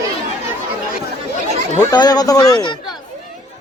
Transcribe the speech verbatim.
ভুট্টা ভাজা কত করে?